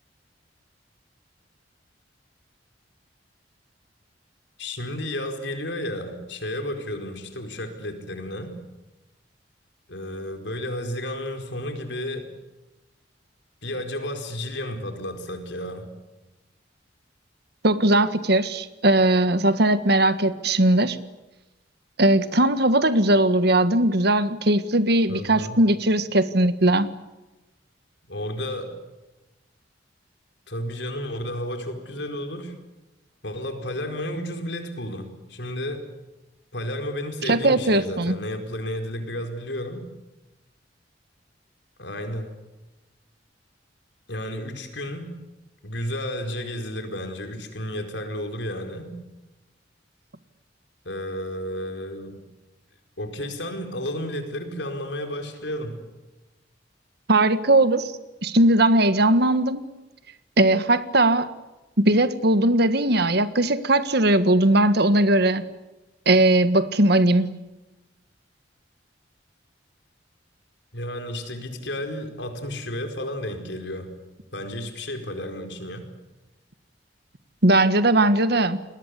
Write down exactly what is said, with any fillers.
Şimdi yaz geliyor ya, şeye bakıyordum işte uçak biletlerine. Ee, Böyle Haziran'ın sonu gibi bir acaba Sicilya mı patlatsak ya? Çok güzel fikir. Ee, zaten hep merak etmişimdir. Ee, tam hava da güzel olur ya, değil mi? Güzel, keyifli bir Hı hı. birkaç gün geçiririz kesinlikle. Orada tabii canım orada hava çok güzel olur. Valla Palermo'ya ucuz bilet buldum. Şimdi Palermo benim Şaka sevdiğim bir şehir zaten. Ne yapıyorsun. yapılır ne edilir biraz biliyorum. Aynen. Yani üç gün güzelce gezilir bence. Üç gün yeterli olur yani. Ee, Okey sen alalım biletleri planlamaya başlayalım. Harika olur. Şimdiden heyecanlandım. Ee, hatta bilet buldum dedin ya. Yaklaşık kaç euroya buldum? Ben de ona göre ee, bakayım alayım. Yani işte git gel altmış euroya falan denk geliyor. Bence hiçbir şey Palermo için ya. Bence de bence de.